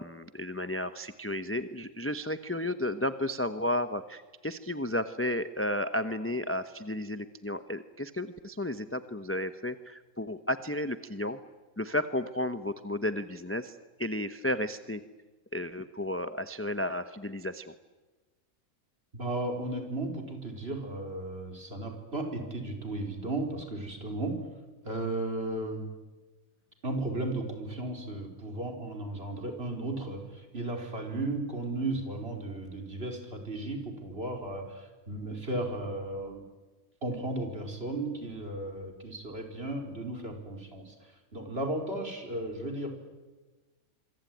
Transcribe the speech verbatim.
et de manière sécurisée. Je, je serais curieux de- d'un peu savoir qu'est-ce qui vous a fait euh, amener à fidéliser le client. Et Qu'est-ce que, quelles sont les étapes que vous avez fait pour attirer le client, le faire comprendre votre modèle de business et les faire rester euh, pour euh, assurer la fidélisation? Bah, honnêtement, pour tout te dire, euh, ça n'a pas été du tout évident parce que justement, euh, un problème de confiance euh, pouvant en engendrer un autre, il a fallu qu'on use vraiment de, de diverses stratégies pour pouvoir euh, me faire euh, comprendre aux personnes qu'il euh, qu'il serait bien de nous faire confiance. Donc l'avantage, euh, je veux dire,